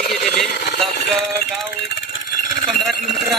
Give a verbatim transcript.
गेलेले. आता आपलं गाव एक पंधरा किलोमीटर